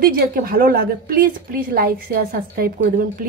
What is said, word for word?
যদি যাকে ভালো লাগে please please like share subscribe করে দেবেন প্লিজ।